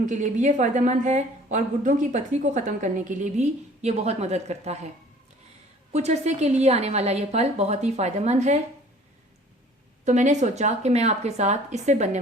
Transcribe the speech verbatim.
उनके लिए भी ये फ़ायदेमंद है और गुर्दों की पथरी को ख़त्म करने के लिए भी ये बहुत मदद करता है। कुछ अरसे के लिए आने वाला ये फल बहुत ही फ़ायदेमंद है, तो मैंने सोचा कि मैं आपके साथ इससे बनने